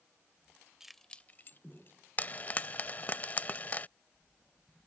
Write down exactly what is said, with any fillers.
(no speech)